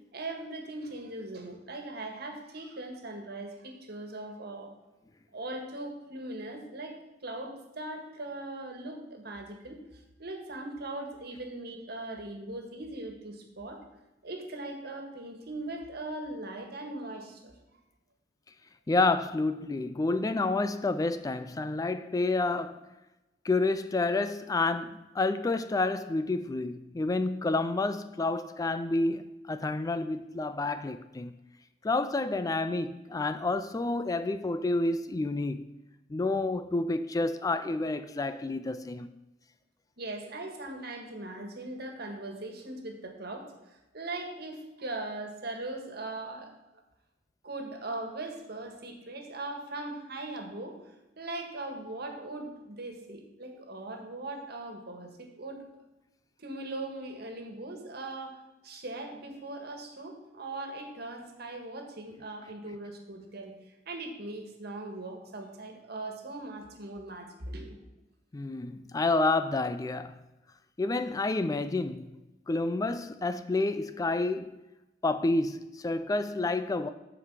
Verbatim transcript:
Everything changes though. Like I have taken sunrise pictures of uh, all too luminous, like clouds that uh, look magical. Like some clouds even make uh, rainbows easier to spot. It's like a painting with a light and moisture. Yeah, absolutely. Golden hour is the best time. Sunlight pay a curious terrace and ultra stars beautifully. Even Columbus clouds can be eternal with the backlifting. Clouds are dynamic and also every photo is unique. No two pictures are ever exactly the same. Yes, I sometimes imagine the conversations with the clouds, like if uh, Saros uh, could uh, whisper secrets uh, from high above, like uh, what would they say, like or what uh, gossip would cumulonimbus uh, share before a storm, or it turns sky watching uh, into a storytelling, and it makes long walks outside uh, so much more magical, you know. Hmm, I love the idea. Even I imagine Columbus as play sky puppies, circus like a